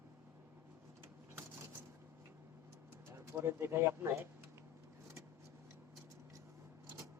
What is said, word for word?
তারপরে দেখাই আপনার